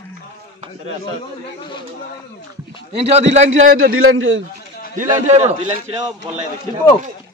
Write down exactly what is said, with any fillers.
India दी line दिया दे दी line दी line दिया बड़ो दी लाइन छिड़ा बोल रहा है देखिए